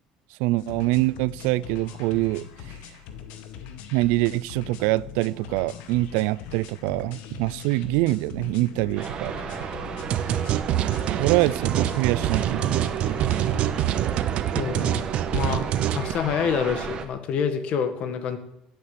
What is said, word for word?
そのめんどくさいけど、こういう履歴書とかやったりとか、インターンやったりとか、まあそういうゲームだよね、インタビューとか。とりあえずそこクリアしないと。まあ、明日早いだろうし、まあ、とりあえず今日はこんな感じ。